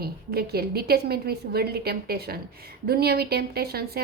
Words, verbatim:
देखिए detachment with worldly temptation, दुनियावी temptation से